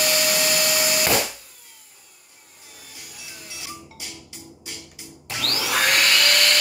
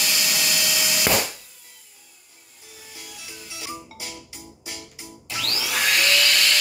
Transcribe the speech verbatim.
(no speech)